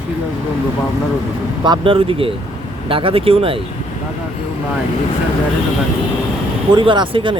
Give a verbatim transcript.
পাবনার ওইদিকে? ঢাকাতে কেউ নাই? ঢাকা কেউ নাই, রিক্সা গ্যারেজে থাকে। পরিবার আছে এখানে?